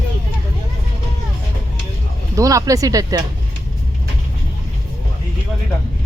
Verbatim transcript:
दोन आपल्या सीट आहेत त्या.